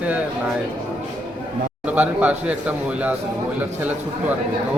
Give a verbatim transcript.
নাই, বাড়ির পাশে একটা মহিলা আছে, মহিলার ছেলে ছোট্ট আর কি।